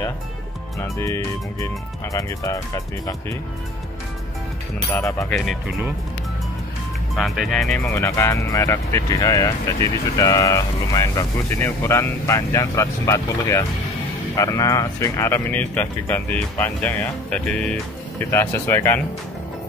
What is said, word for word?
ya. Nanti mungkin akan kita ganti lagi. Sementara pakai ini dulu. Rantainya ini menggunakan merek T D H ya. Jadi ini sudah lumayan bagus. Ini ukuran panjang seratus empat puluh ya. Karena swing arm ini sudah diganti panjang ya. Jadi kita sesuaikan